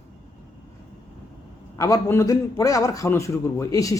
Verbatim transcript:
আবার পনেরো দিন পরে আবার খাওয়ানো শুরু করব। এই